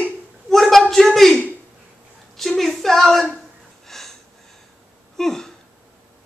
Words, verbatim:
What about Jimmy? Jimmy Fallon? Whew.